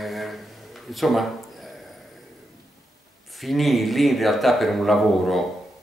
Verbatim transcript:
Eh, insomma, finì lì in realtà per un lavoro